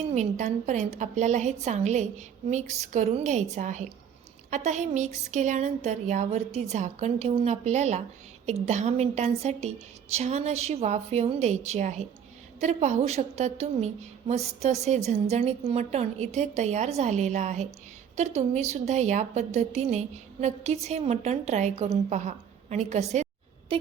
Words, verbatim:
तीन मिनिटांपर्यंत आपल्याला हे चांगले मिक्स करून घ्यायचं आहे। आता हे मिक्स केल्यानंतर यावरती झाकण ठेवून आपल्याला एक दहा मिनिटांसाठी छान अशी वाफ येऊन द्यायची आहे। तर पाहू शकता तुम्ही मस्त असे झणझणीत मटण इथे तयार झालेलं आहे। तर तुम्ही सुद्धा या पद्धतीने नक्कीच हे मटण ट्राय करून पहा आणि कसे